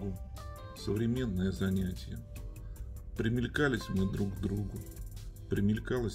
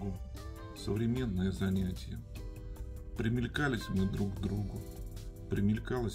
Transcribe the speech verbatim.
О, современное занятие. Примелькались мы друг к другу. Примелькалась